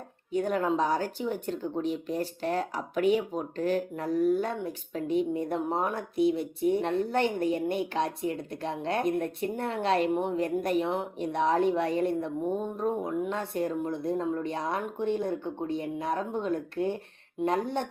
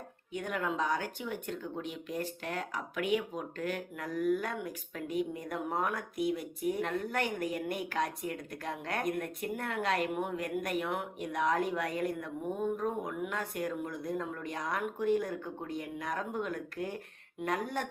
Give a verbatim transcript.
இதில் நம்ம அரைச்சி வச்சுருக்கக்கூடிய பேஸ்ட்டை அப்படியே போட்டு நல்லா மிக்ஸ் பண்ணி மிதமான தீ வச்சு நல்லா இந்த எண்ணெய் காய்ச்சி எடுத்துக்காங்க. இந்த சின்ன வெங்காயமும் வெந்தயம் இந்த ஆலிவ் ஆயில் இந்த மூன்றும் ஒன்றா சேரும் பொழுது நம்மளுடைய ஆண்குறியில் இருக்கக்கூடிய நரம்புகளுக்கு நல்ல